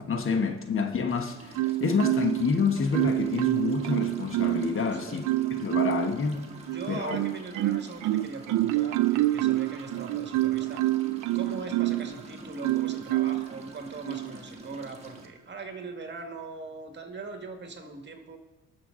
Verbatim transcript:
no sé, me, me hacía más... Es más tranquilo, si es verdad que tienes mucha responsabilidad si llevar a alguien. Yo, pero... ahora que viene el verano, solo te quería preguntar, que sabía que habías trabajado de socorrista, ¿cómo es para sacarse el título? ¿Cómo es el trabajo? ¿Cuánto más o menos se cobra? Porque ahora que viene el verano, tal, yo lo llevo pensando un tiempo.